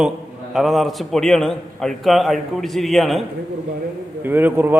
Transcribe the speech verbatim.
അര നിറച്ച് പൊടിയാണ്, അഴുക്ക അഴുക്ക് പിടിച്ചിരിക്കുകയാണ്. ഇവർ കുർബാന